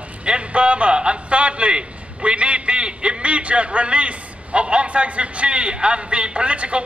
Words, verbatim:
in Burma. And thirdly, we need the immediate release of Aung San Suu Kyi and the political